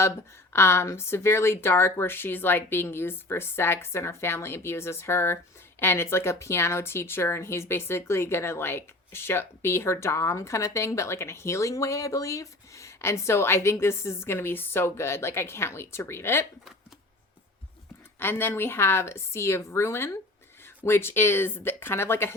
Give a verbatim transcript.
um, severely dark, where she's like being used for sex and her family abuses her. And it's like a piano teacher, and he's basically gonna like show, be her dom kind of thing, but like in a healing way, I believe. And so I think this is gonna be so good. Like, I can't wait to read it. And then we have Sea of Ruin, which is the, kind of like a